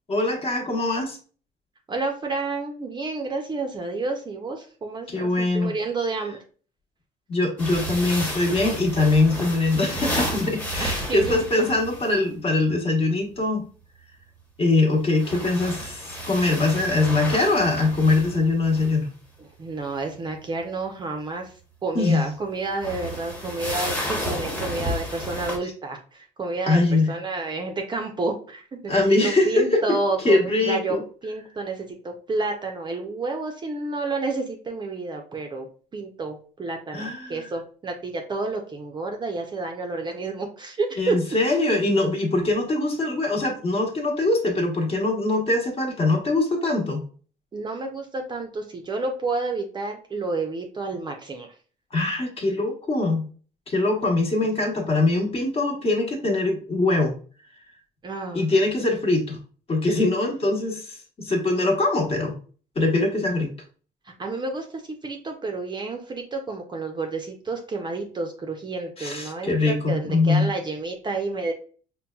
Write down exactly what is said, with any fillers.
Hola, Kai, ¿cómo vas? Hola Fran, bien, gracias a Dios. ¿Y vos cómo Qué estás? Aquí bueno. muriendo de hambre. Yo, yo también estoy bien y también estoy muriendo de hambre. ¿Qué Qué estás gusto. pensando para el, para el desayunito? Eh, ¿o qué, qué piensas comer? ¿Vas a snackear o a, a comer desayuno, desayuno? No, snackear no, jamás. Comida, comida de verdad, comida de cine, comida de persona adulta, comida de Ay, persona de, de campo. a mí, Necesito pinto, qué com- gallo rico. pinto, necesito plátano. El huevo sí no lo necesito en mi vida, pero pinto, plátano, queso, natilla, todo lo que engorda y hace daño al organismo. ¿En serio? ¿Y, no, ¿y por qué no te gusta el huevo? O sea, no que no te guste, pero ¿por qué no, no te hace falta? ¿No te gusta tanto? No me gusta tanto, si yo lo puedo evitar, lo evito al máximo. Ay, qué loco. Qué loco. A mí sí me encanta. Para mí un pinto tiene que tener huevo. Y Ah, tiene que ser frito, porque si no, entonces, se, pues me lo como, pero prefiero que sea frito. a mí me gusta así frito, pero bien frito, como con los bordecitos quemaditos, crujientes, ¿no? Qué Eso que rico. donde queda Ujú. la yemita ahí medio.